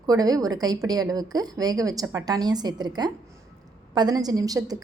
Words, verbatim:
கூடவே ஒரு கைப்பிடி அளவுக்கு வேக வச்ச பட்டாணியும் சேர்த்துருக்கேன். பதினஞ்சு நிமிஷத்துக்கு